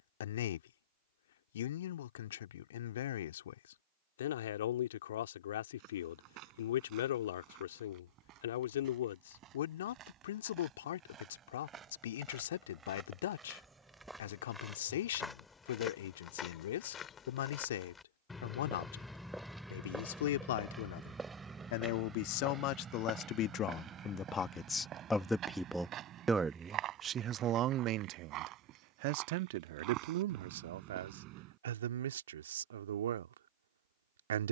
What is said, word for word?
a navy. Union will contribute in various ways. Then I had only to cross a grassy field in which meadowlarks were singing, and I was in the woods. Would not the principal part of its profits be intercepted by the Dutch as a compensation for their agency and risk? The money saved from one object may be usefully applied to another, and there will be so much the less to be drawn from the pockets of the people. The authority she has long maintained has tempted her to plume herself as, as the mistress of the world. And